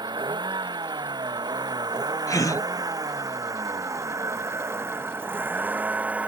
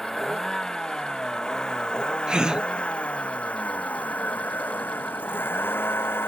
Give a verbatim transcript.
(no speech)